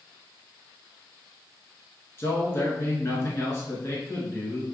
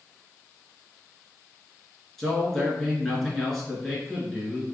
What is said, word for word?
So, there being nothing else that they could do,